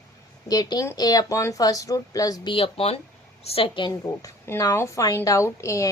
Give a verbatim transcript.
getting a upon first root plus b upon second root. Now find out a